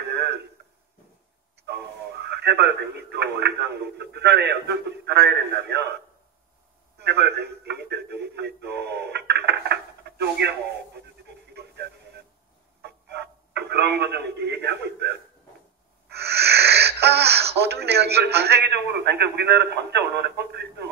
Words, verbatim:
어, 해발 백 미터 이상 높은 부산에 어쩔 수 없이 살아야 된다면 음. 해발 백 미터에서 백 미터 쪽에 뭐 거주지 못하는 건지 아니면 그런 거 좀 이렇게 얘기하고 있어요. 아, 어둡네요. 이걸 전 세계적으로, 그러니까 우리나라 전체 언론에 퍼뜨릴 수는